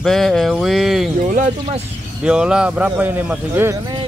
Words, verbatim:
B Ewing. Biola itu Mas. Biola berapa ini Mas Sigit?